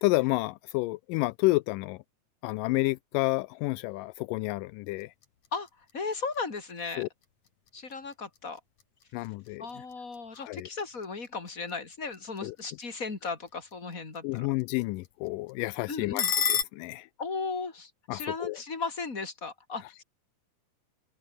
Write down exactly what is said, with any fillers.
ただ、まあ、そう、今トヨタの、あの、アメリカ本社がそこにあるんで、あ、ええ、そうなんですね。そう、知らなかった。なので、ああ、じゃあ、はい、テキサスもいいかもしれないですね。そのシそう、ティセンターとかその辺だった日ら。本人にこう優しい街うんうん。ですね、おお、し知らなあそこ。知りませんでした。あ、